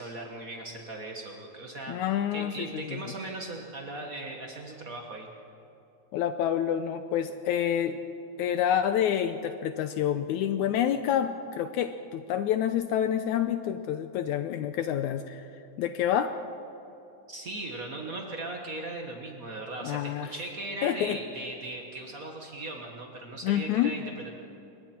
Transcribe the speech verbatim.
hablar muy bien acerca de eso. O sea, ¿qué, Ah, sí, qué- sí, de qué sí, más o sí. menos habla- eh, hacían su trabajo ahí? Hola Pablo, no, pues eh, era de interpretación bilingüe médica. Creo que tú también has estado en ese ámbito, entonces pues ya me imagino que sabrás de qué va. Sí, pero no, no me esperaba que era de lo mismo, de verdad. O sea, te Ah, escuché que era de, de, de que usabas dos idiomas, ¿no? Pero no sabía que era de ujú. interpretación.